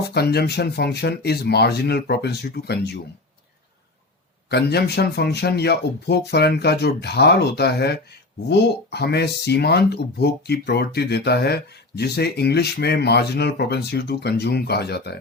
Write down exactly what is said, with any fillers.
of consumption function is marginal propensity to consume. Consumption function या उपभोग फलन का जो ढाल होता है वो हमें सीमांत उपभोग की प्रवृत्ति देता है, जिसे इंग्लिश में मार्जिनल प्रोपेंसिटी टू कंज्यूम कहा जाता है।